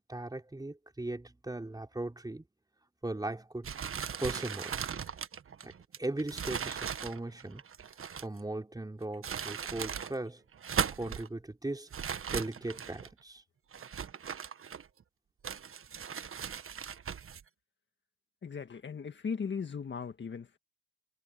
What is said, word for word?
directly created the laboratory where life could first emerge. Like every stage of the formation, from molten rock to cold crust, contribute to this delicate balance. Exactly. And if we really zoom out even